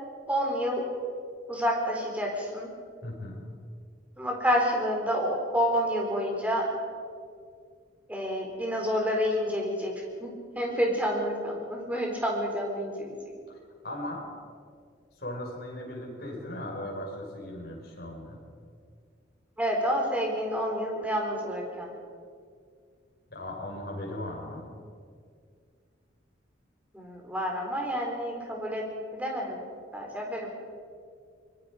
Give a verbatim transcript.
on yıl uzaklaşacaksın. Hı hı. Ama karşılığında on yıl boyunca e, dinozorları inceleyeceksin. Hem de canlı canlı, böyle canlı canlı inceleyeceksin. Ama sonrasında yine birlikteyiz değil mi? Araya başkası girmiyor, bir şey olmuyor. Evet, ama sevgilini on yıl yalnız bırakıyorsun. Ya onun haberi var mı? Hmm, var ama yani kabul edemedim. Sadece haberim.